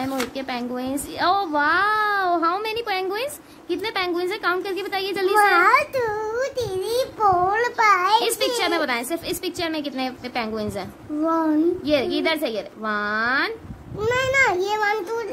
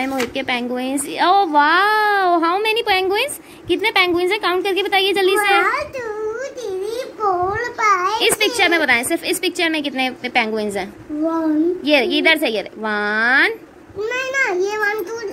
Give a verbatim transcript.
मोहित के penguins. Oh wow, how many penguins? कितने penguins है? काउंट करके बताइए जल्दी से। इस पिक्चर में बताएं, सिर्फ इस पिक्चर में कितने पेंगुइन्स हैं? वन। ये इधर से, ये वन। नहीं ना, ये वन टू